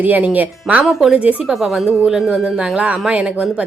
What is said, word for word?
சரியா? நீங்கள் மாமா பொண்ணு ஜெசி பாப்பா வந்து ஊர்லேருந்து வந்திருந்தாங்களா? அம்மா எனக்கு வந்து